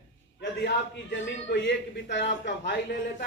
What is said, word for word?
यदि आपकी जमीन को एक बिता आपका भाई ले लेता